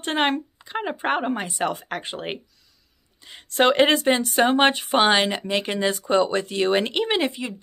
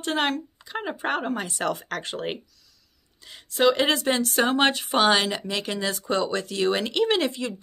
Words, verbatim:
and I'm kind of proud of myself, actually. So it has been so much fun making this quilt with you. And even if you